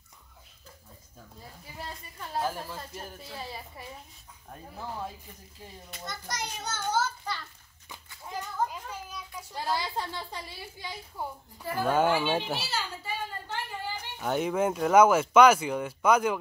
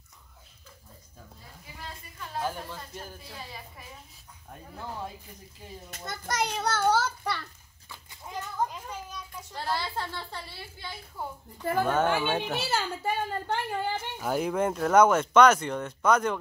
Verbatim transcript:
Ahí está, ¿verdad? ¿Qué me hace jalar? Dale más piedra, ahí no, ahí que se quede. Lo voy a hacer. Papá, lleva otra. Pero esa no está limpia, hijo. Mételo en el baño, mi vida, mételo en el baño, ya ven. Ahí ve entre el agua, despacio, despacio.